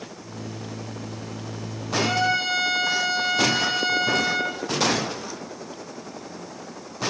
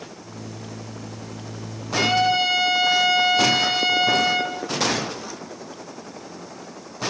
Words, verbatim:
(no speech)